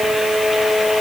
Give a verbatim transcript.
(no speech)